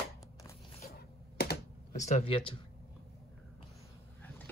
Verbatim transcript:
I still have yet to